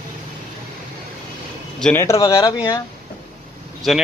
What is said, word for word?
Generator वगैरह भी हैं।